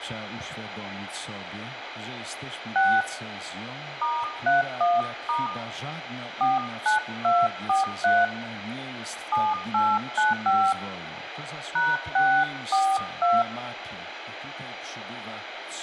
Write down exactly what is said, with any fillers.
Trzeba uświadomić sobie, że jesteśmy diecezją, która jak chyba żadna inna wspólnota diecezjalna nie jest w tak dynamicznym rozwoju. To zasługa tego miejsca na mapie. I tutaj przybywa